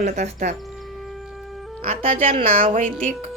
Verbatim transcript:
म्हणत असतात. आता ज्यांना वैदिक